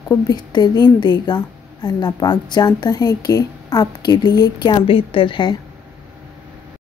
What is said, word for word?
को बेहतरीन देगा। अल्लाह पाक जानता है कि आपके लिए क्या बेहतर है।